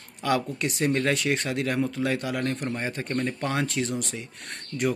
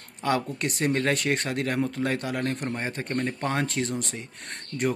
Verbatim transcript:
आपको किससे मिल रहा है? शेख सादी रहमतुल्लाह ताला ने फरमाया था कि मैंने पांच चीज़ों से जो